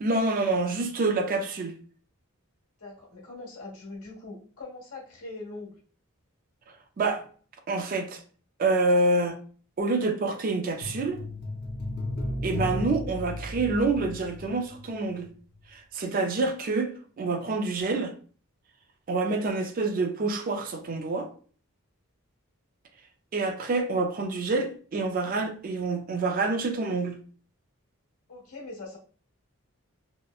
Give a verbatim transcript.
Non, non, non, non, juste euh, la capsule. D'accord, mais comment ça, ah, du, du coup, comment ça créer l'ongle? Bah, en fait, euh, au lieu de porter une capsule, eh ben nous, on va créer l'ongle directement sur ton ongle. C'est-à-dire que on va prendre du gel, on va mettre un espèce de pochoir sur ton doigt, et après, on va prendre du gel et on va, ral- et on, on va rallonger ton ongle. Ok, mais ça, ça